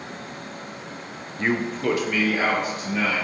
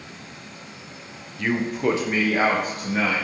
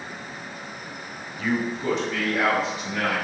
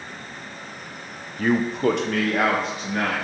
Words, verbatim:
You put me out tonight.